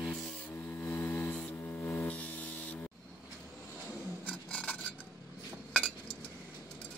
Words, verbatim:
(no speech)